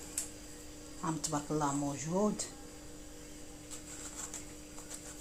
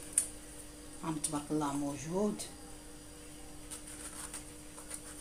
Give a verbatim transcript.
عم تبارك الله موجود.